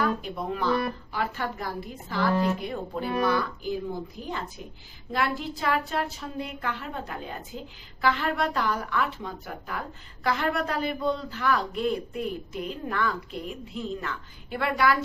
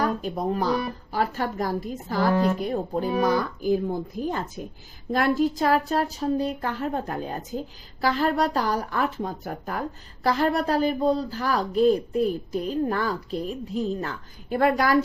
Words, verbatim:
এবং মা, অর্থাৎ গানটি সা থেকে ওপরে মা এর মধ্যেই আছে। গানটি চার চার ছন্দে কাহার বা তালে আছে। কাহার বা তাল আট মাত্রার তাল। কাহার বা তালের বল ধা, গে, তে, টে, না, কে, ধি, না। এবার গান